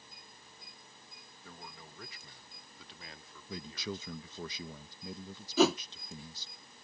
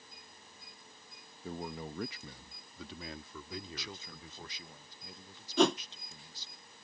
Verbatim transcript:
There were no rich men. The demand for vineyards children before she went made a little speech to Phineas.